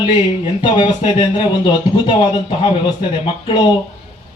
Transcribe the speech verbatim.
ಅಲ್ಲಿ ಎಂಥ ವ್ಯವಸ್ಥೆ ಇದೆ ಅಂದರೆ ಒಂದು ಅದ್ಭುತವಾದಂತಹ ವ್ಯವಸ್ಥೆ ಇದೆ. ಮಕ್ಕಳು